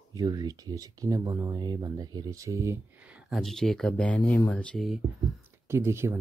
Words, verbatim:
यो video चाहिँ किन बनाएँ भन्दाखेरि चाहिँ आज चाहिँ एक बिहानै मैले चाहिँ के देखेँ